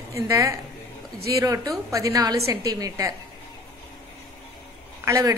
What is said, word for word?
இந்த zero to பதினாலு centimetre அளவு